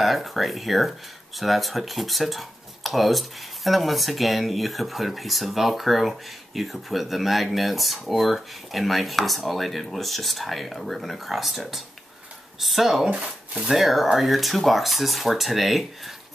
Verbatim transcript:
back right here. So that's what keeps it closed. And then once again, you could put a piece of Velcro, you could put the magnets, or in my case, all I did was just tie a ribbon across it. So there are your two boxes for today.